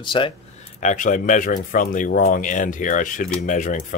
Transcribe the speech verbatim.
say. Actually, I'm measuring from the wrong end here. I should be measuring from